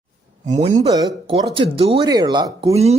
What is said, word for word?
മുൻപ് കുറച്ച് ദൂരെയുള്ള കുഞ്ഞ്